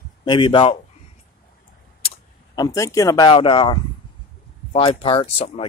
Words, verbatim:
maybe about, I'm thinking about uh, five parts, something like